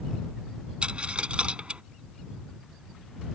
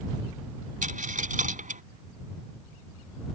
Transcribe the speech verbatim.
(no speech)